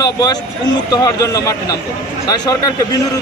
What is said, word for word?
বয়স উন্মুক্ত হওয়ার জন্য মাঠে নামবো। তাই সরকারকে বিনুর